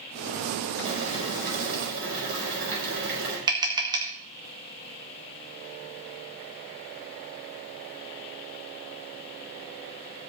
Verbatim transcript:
(no speech)